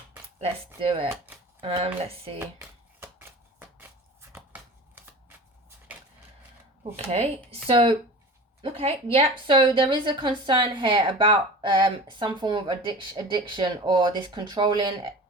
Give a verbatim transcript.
let's do it. Um, let's see. Okay, so, okay, yeah, so there is a concern here about um, some form of addiction, addiction or this controlling